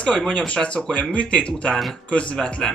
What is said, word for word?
Azt kell, hogy mondjam, srácok, hogy a műtét után közvetlen